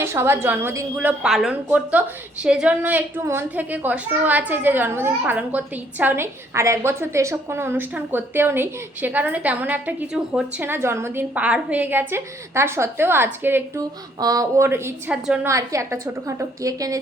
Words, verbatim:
সবার জন্মদিনগুলো পালন করতো, সেজন্য একটু মন থেকে কষ্টও আছে যে জন্মদিন পালন করতে ইচ্ছাও নেই। আর এক বছর তো এসব কোনো অনুষ্ঠান করতেও নেই, সে কারণে তেমন একটা কিছু হচ্ছে না, জন্মদিন পার হয়ে গেছে। তার সত্ত্বেও আজকের একটু ওর ইচ্ছার জন্য আর কি একটা ছোটোখাটো কেক এনে